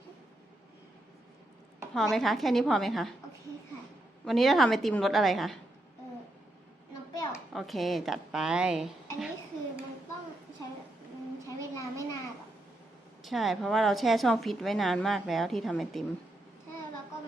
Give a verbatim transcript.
พอไหมคะแค่นี้พอไหมคะโอเคค่ะวันนี้เราทำไอติมรสอะไรคะเออน้ำเปรี้ยวโอเคจัดไปอันนี้คือมันต้องใช้ใช้เวลาไม่นานหรอกใช่เพราะว่าเราแช่ช่องฟิตไว้นานมากแล้วที่ทำไอติม